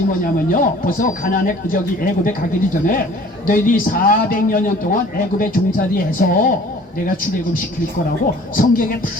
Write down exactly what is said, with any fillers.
뭐냐면요, 벌써 가나안에 저기 애굽에 가기 전에 너희들이 사백여 년 동안 애굽에 종살이해서 내가 출애굽 시킬 거라고 성경에 다